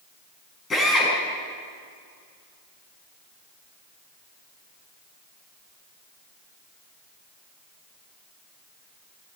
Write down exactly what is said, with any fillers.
(no speech)